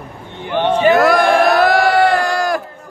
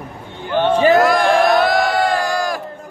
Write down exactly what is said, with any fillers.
Yeah.